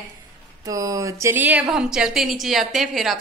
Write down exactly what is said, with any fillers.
तो चलिए अब हम चलते नीचे जाते हैं, फिर आप